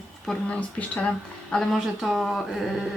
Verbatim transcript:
w porównaniu z piszczelem, ale może to... Yy,